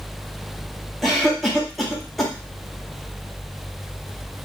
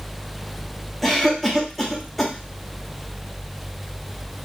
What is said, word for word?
(no speech)